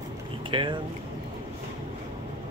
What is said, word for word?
He can.